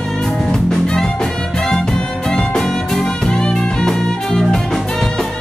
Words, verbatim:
(no speech)